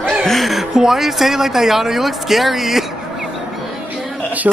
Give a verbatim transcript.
Why are you saying like that, Yana? You look scary.